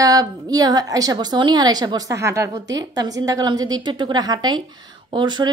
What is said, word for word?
ইয়ে আইসা পড়ছে, অনীহার আইসা পড়ছে হাঁটার প্রতি। তো আমি চিন্তা করলাম যদি একটু একটু করে হাঁটাই, ওর শরীর